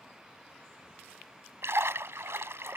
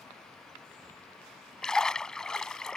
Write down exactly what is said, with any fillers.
(no speech)